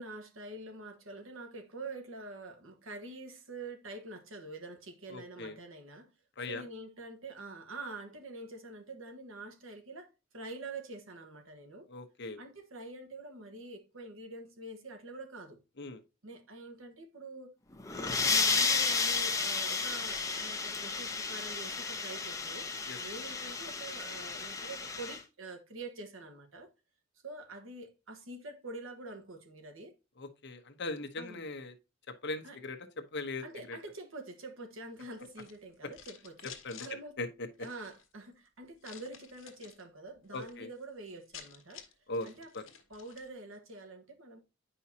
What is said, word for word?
నా స్టైల్ మార్చాలంటే నాకెక్కువ ఇట్లా కర్రీస్ టైప్ నచ్చదు. ఏదైనా చికెన్ అయినా, ఓకే. మటన్ అయినా. సో, ఫ్రైయ్యా? నేనేంటంటే ఆ! ఆ! అంటే నేనేం చేశానంటే దాన్ని నా స్టైల్‌కి ఇలా ఫ్రైలాగా చేశాననమాట నేను. ఓకే. అంటే ఫ్రై అంటే గూడా మరీ ఎక్కువ ఇంగ్రీడియెంట్స్ వేసి అట్లా గూడా కాదు. హ్మ్. నే ఏంటంటే ఇప్పుడు ఆహ్, నార్మల్‌గా వాళ్ళు ఆహ్, ఒక ఏమంటారు ఉప్పు, ఉప్పు, కారం వేసి ఇట్లా ఫ్రై చేస్తారు. యెస్. నేనేంటంటే ఒక ఆహ్, ఏమంటారు ఒక పొడి ఆహ్, క్రియేట్ చేశాననమాట. సో, అది ఆ సీక్రెట్ పొడిలా గూడా అనుకోవచ్చు మీరది. ఓకే. అంటే అది ఆ! నిజంగానే చెప్పలేని ఆ! సీక్రెటా? చెప్పగలిగే అంటే, అంటే సీక్రెటా? చెప్పొచ్చు. చెప్పొచ్చు. అంత అంత సీక్రెట్ ఏం కాదు. చెప్పొచ్చు. చెప్పండి. మనము ఆ! అంటే తందూరి చికెన్ గూడా చేస్తాం కదా! దాని ఓకే. మీద గూడా వేయొచ్చనమాట. ఓహ్! అంటే ఆ సూపర్. పౌడర్ ఎలా చేయాలంటే మనం